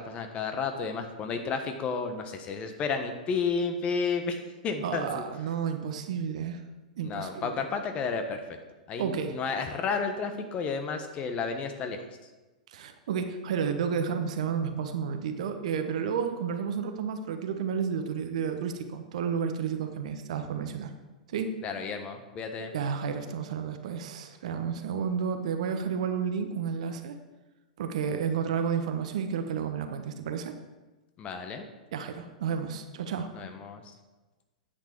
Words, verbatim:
pasando cada rato y demás. Cuando hay tráfico, no sé, se desesperan y pim, pim, pim. Entonces, Ah, no, imposible. no, Pau Imposible. Carpata quedaría perfecto. Ok, Ahí no es raro el tráfico y además que la avenida está lejos. ok. Jairo, te tengo que dejar, se llama mi esposo un momentito. eh, pero luego conversamos un rato más porque quiero que me hables de lo, turi- de lo turístico, todos los lugares turísticos que me estabas por mencionar. ¿Sí? Claro, Guillermo, cuídate. Ya, Jairo, estamos hablando después. Espera un segundo. Te voy a dejar igual un link, un enlace, porque he encontrado algo de información y quiero que luego me la cuentes. ¿Te parece? Vale, Ya, Jairo, nos vemos. Chao, chao. nos vemos.